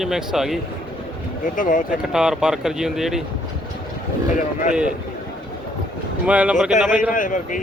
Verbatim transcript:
Mix ਆ ਗਈ ਦੁੱਧ ਬਹੁਤ ਇੱਕ ਠਾਰ ਪਾਰਕਰ ਜੀ ਹੁੰਦੀ ਜਿਹੜੀ ਤੇ ਮੋਬਾਈਲ ਨੰਬਰ ਕਿੰਨਾ ਬਾਈ ਤੇਰਾ?